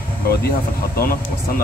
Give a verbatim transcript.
بوديها في الحضانه واستنى